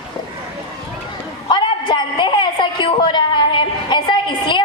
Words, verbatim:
और आप जानते हैं ऐसा क्यों हो रहा है? ऐसा इसलिए